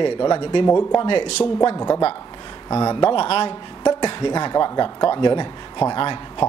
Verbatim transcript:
Đó là những cái mối quan hệ xung quanh của các bạn. À, đó là ai? Tất cả những ai các bạn gặp, các bạn nhớ này, hỏi ai? Hỏi